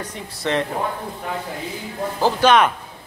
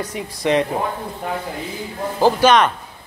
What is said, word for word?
cinco sete. Bota o site aí. Vamos botar.